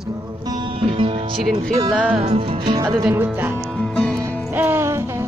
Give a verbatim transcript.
She didn't feel love other than with that